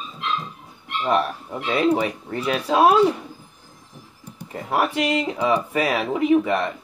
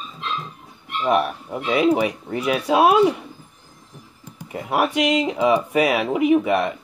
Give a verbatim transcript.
Ah, okay, anyway, read that song. Okay, haunting, uh, fan, what do you got?